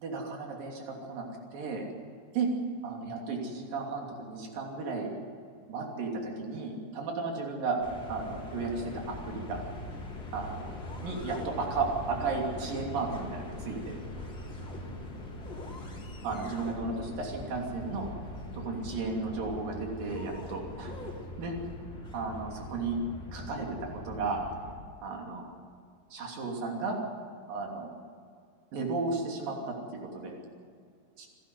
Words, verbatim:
で、なかなか電車が来なくて、で、あの、やっといちじかんはんとかにじかんぐらい待っていた時に、たまたま自分があの予約してたアプリが、あのにやっと赤赤い遅延マークみたいなのがついて、あの自分が乗ろうとした新幹線のとこに遅延の情報が出て、やっとで、あのそこに書かれてたことが、あの車掌さんがあの寝坊してしまったっていうことで、